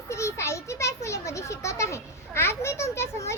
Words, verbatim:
श्री साई ची मध्ये शिकत आहे. आज मी तुमच्या समोर